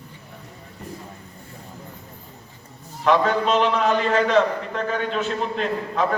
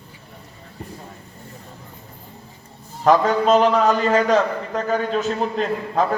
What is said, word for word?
Hafez Maulana Ali Haider, পিতাকারী Jasimuddin.